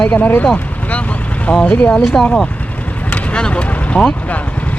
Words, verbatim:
Ay ka na rito. Magkano po? Oh, sige, alis na ako. Magkano po? Ha? Magkano?